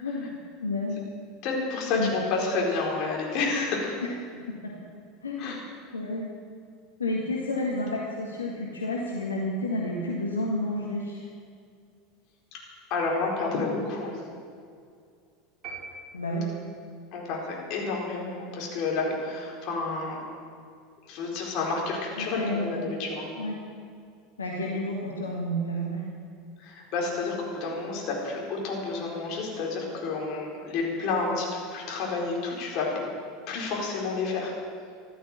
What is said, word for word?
C'est peut-être pour ça qu'ils vont pas très bien en réalité. Ouais. Mais quels seraient les impacts sociaux et culturels si l'humanité n'avait plus besoin de manger? Alors là, on perdrait beaucoup, hein. Bah oui. On perdrait énormément parce que la enfin, je veux dire, c'est un marqueur culturel quand même la nourriture, hein. Mmh. Mais à quel niveau pour toi, on perdrait? Bah, c'est-à-dire qu'au bout d'un moment, si tu plus autant besoin de manger, c'est-à-dire que on les plats un petit peu plus travaillés et tout, tu vas plus forcément les faire.